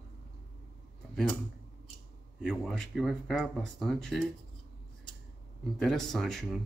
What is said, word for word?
Tá vendo? Eu acho que vai ficar bastante interessante, né?